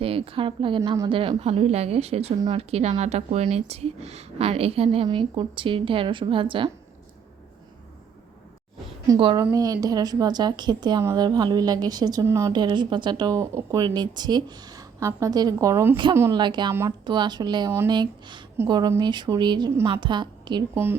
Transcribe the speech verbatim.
খারাপ লাগে না, আমাদের ভালোই লাগে, সেজন্য আর কি রান্নাটা করে নিচ্ছি। আর এখানে আমি করছি ঢেঁড়স ভাজা। গরমে ঢেঁড়স ভাজা খেতে আমাদের ভালোই লাগে, সেজন্য ঢেঁড়স ভাজাটাও করে নিচ্ছি। আপনাদের গরম কেমন লাগে? আমার তো আসলে অনেক গরমে শরীর মাথা কীরকম